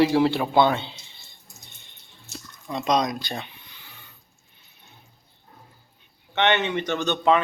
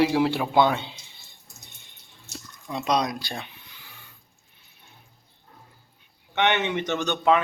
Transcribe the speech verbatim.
આવી ગયું મિત્રો પાણી. આ પાન છે કાંઈ નહીં મિત્રો, બધું પાણી